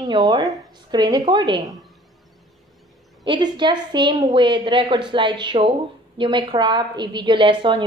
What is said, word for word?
your screen recording. It is just same with record slideshow. You may crop a video lesson